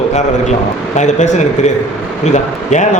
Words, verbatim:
காரில் வைக்கலாம். நான் இதை பேச எனக்கு தெரியாது, புரியுதா? ஏன்